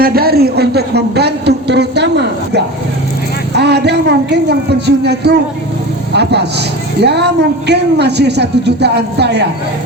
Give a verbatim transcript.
dari untuk membantu terutama enggak. Ada mungkin yang pensiunnya itu apa ya mungkin masih satu jutaan tak ya.